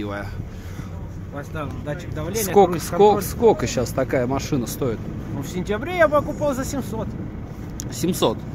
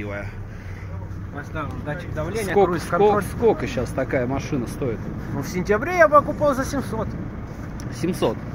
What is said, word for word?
Датчик давления. Сколько, сколько, сколько сейчас такая машина стоит? Ну, в сентябре я покупал за семьсот. семьсот.